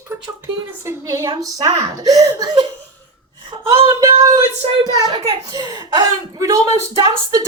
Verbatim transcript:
Put your penis in me, I'm sad. Oh no, it's so bad. Okay, um, we'd almost danced the